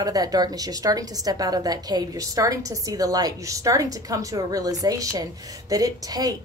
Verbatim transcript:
out of that darkness. You're starting to step out of that cave. You're starting to see the light. You're starting to come to a realization that it takes